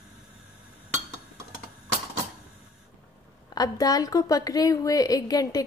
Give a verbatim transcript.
अब दाल को पकड़े हुए एक घंटे